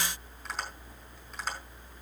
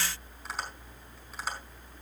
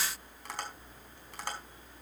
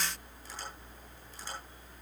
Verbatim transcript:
(no speech)